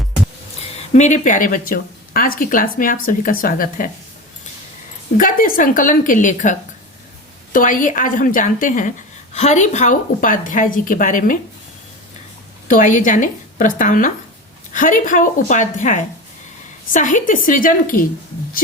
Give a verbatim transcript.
मेरे प्यारे बच्चों, आज की क्लास में आप सभी का स्वागत है। गद्य संकलन के लेखक, तो आइए आज हम जानते हैं हरिभाऊ उपाध्याय जी के बारे में। तो आइए जाने प्रस्तावना। हरिभाऊ उपाध्याय साहित्य सृजन की